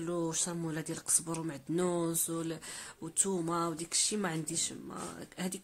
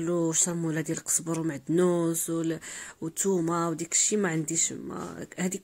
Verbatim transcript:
له شاموله ديال القزبر ومعدنوس والثومه وديك الشيء ما عنديش، هذيك